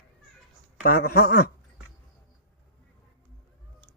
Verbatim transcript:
ปลากระเพาะ